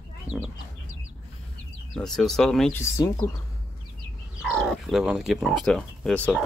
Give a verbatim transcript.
Nasceu somente cinco. Levando aqui para mostrar. Olha só.